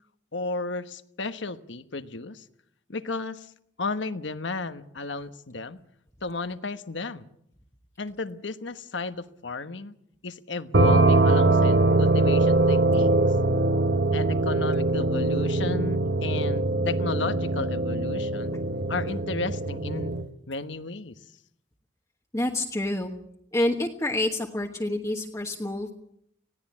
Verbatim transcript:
or specialty produce because online demand allows them to monetize them. And the business side of farming is evolving alongside cultivation techniques. And economic evolution and technological evolution are interesting in many ways. That's true. And it creates opportunities for small